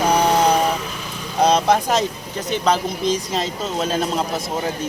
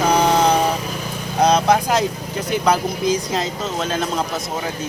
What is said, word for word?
sa uh, Pasay kasi bagong base nga ito, wala na mga basura dito.